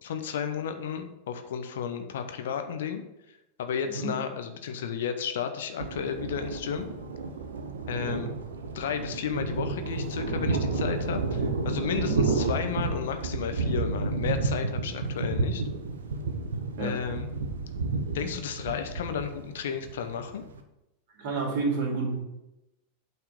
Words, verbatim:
von zwei Monaten aufgrund von 'n paar privaten Dingen. Aber jetzt Mhm. na also, beziehungsweise jetzt starte ich aktuell wieder ins Gym. Ähm, drei bis viermal die Woche gehe ich circa, wenn ich die Zeit habe. Also, mindestens zweimal und maximal viermal. Mehr Zeit habe ich aktuell nicht. Ja. Ähm, denkst du, das reicht? Kann man dann 'n Trainingsplan machen? Kann auf jeden Fall 'n guten